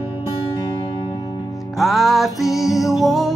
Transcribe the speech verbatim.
I feel warm